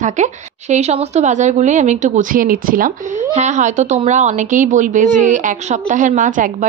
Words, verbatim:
থাকে সেই সমস্ত বাজারগুলোই আমি একটু গুছিয়ে নিচ্ছিলাম। হ্যাঁ, হয়তো তোমরা অনেকেই বলবে যে এক সপ্তাহের মাছ একবার